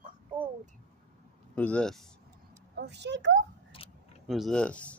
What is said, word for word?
Old. Who's this? Earthshaker? Who's this?